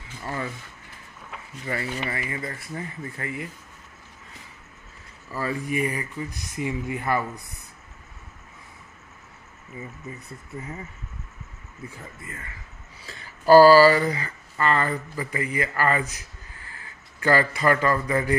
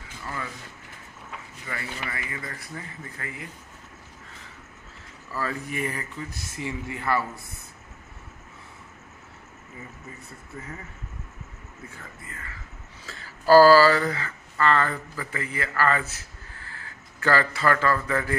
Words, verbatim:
और ड्राइंग बनाई है दक्ष ने, दिखाइए। और ये है कुछ सीनरी हाउस, आप देख सकते हैं, दिखा दिया। और आज बताइए आज का थॉट ऑफ द डे।